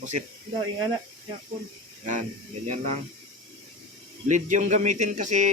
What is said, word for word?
Pusit. Daw, ingana. Yakon. Yan, ganyan lang. Bleed yung gamitin kasi